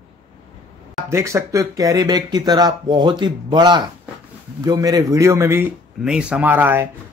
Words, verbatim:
आप देख सकते हो कैरी बैग की तरह बहुत ही बड़ा, जो मेरे वीडियो में भी नहीं समा रहा है।